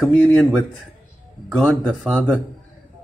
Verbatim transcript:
communion with God the Father